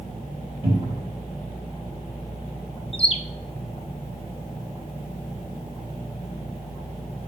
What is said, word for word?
(no speech)